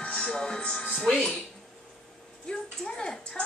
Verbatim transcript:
So it's sweet. You did it.